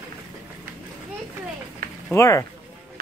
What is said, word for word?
This way. Where?